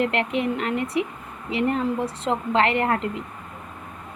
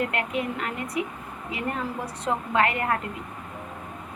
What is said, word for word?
ব্যাকে আনেছি, এনে আমি বলছি চক বাইরে হাঁটবি।